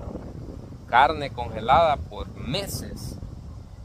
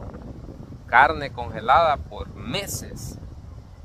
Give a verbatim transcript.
carne congelada por meses.